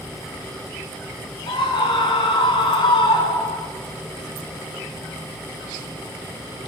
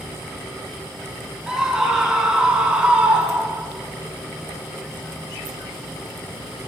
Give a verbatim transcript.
(no speech)